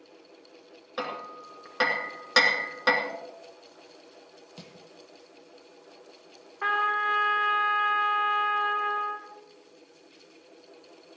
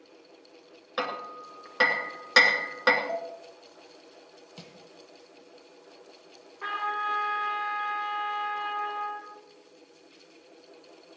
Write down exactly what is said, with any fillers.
(no speech)